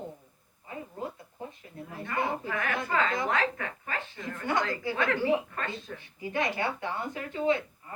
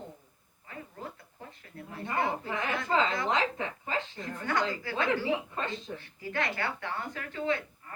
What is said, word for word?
I wrote the question in myself. No, that's why I like that question. It was like, what a neat question. Did I have the answer to it?